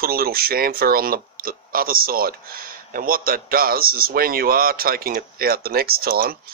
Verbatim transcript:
put a little chamfer on the, the other side. And what that does is when you are taking it out the next time,